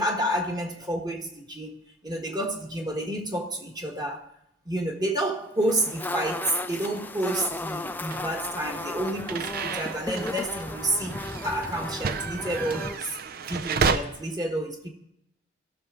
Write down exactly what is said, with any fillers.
had that argument before going to the gym. You know, they got to the gym, but they didn't talk to each other. You know, they don't post the fights, they don't post the, the bad times, they only post the good times, and then the next thing you see her account, she has deleted all his videos, she has deleted all his pic-